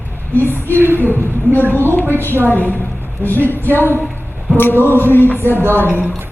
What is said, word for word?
І скільки б не було печалі, життя продовжується далі.